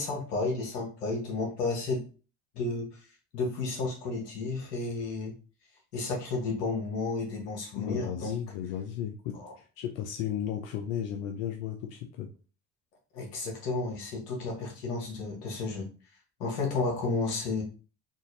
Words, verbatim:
sympa, il est sympa, il demande pas assez de de puissance cognitive et et ça crée des bons moments et des bons Bah, souvenirs vas-y, donc bah, vas-y, écoute, oh, j'ai passé une longue journée et j'aimerais bien jouer un tout petit peu. exactement et c'est toute la pertinence de de ce jeu. En fait, on va commencer